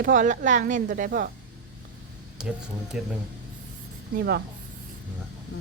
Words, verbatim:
พ่อล่างเน้นตัวใดพ่อเจ็ดศูนย์เจ็ดหนึ่งนี่บ่